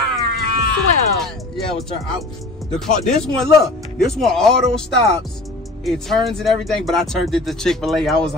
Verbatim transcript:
Swell. Yeah, it was turn out. The car, this one, look, this one auto stops, it turns and everything, but I turned it to Chick-fil-A. I was